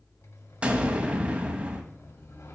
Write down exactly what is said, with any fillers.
(no speech)